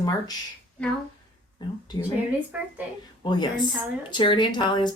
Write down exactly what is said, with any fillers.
March? No. No? Do you? Charity's birthday? Well, yes. And Charity and Talia's